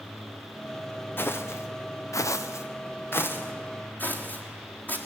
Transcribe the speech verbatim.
(no speech)